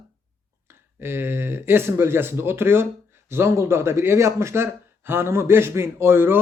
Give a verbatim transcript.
e, Esin bölgesinde oturuyor. Zonguldak'ta bir ev yapmışlar. Hanımı beş bin euro